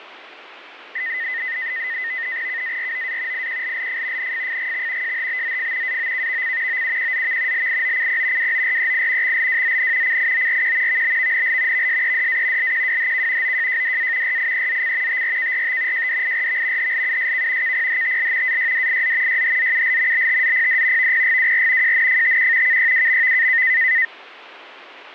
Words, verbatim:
(no speech)